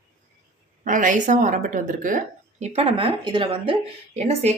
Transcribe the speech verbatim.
நல்லா நைஸாகவும் அரைப்பட்டு வந்திருக்கு. இப்போ நம்ம இதில் வந்து என்ன சேர்க்க